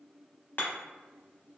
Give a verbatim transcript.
(no speech)